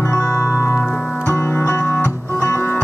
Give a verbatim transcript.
(no speech)